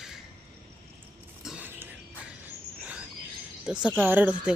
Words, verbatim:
तर सकाळ रडत होते